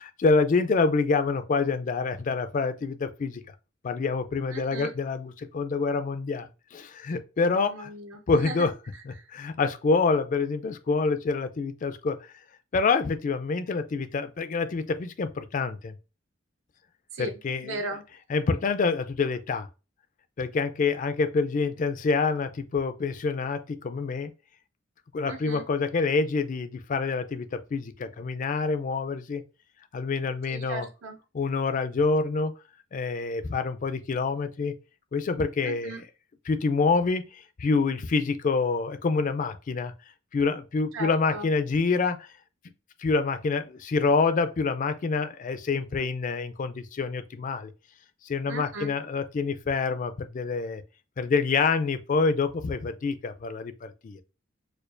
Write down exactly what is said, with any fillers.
Cioè la gente la obbligavano quasi a andare andare a fare attività fisica. Parliamo prima della Mh-mh. gue della gu seconda guerra mondiale. Però Mamma mia. poi do a scuola, per esempio a scuola c'era l'attività a scuola. Però effettivamente l'attività perché l'attività fisica è importante. Sì, Perché vero. è importante a a tutte le età, perché anche anche per gente anziana, tipo pensionati come me, la prima Mh-mh. cosa che leggi è di di fare dell'attività fisica, camminare, muoversi, almeno Sì, almeno certo. un ora al giorno, ehm, fare un po' di chilometri. Questo Mh-mh. perché più ti muovi, più il fisico è come una macchina, più la più più la Certo. macchina gira, p più la macchina si roda, più la macchina è sempre in in condizioni ottimali. Se una Mh-mh. macchina la tieni ferma per delle per degli anni, poi dopo fai fatica a farla ripartire.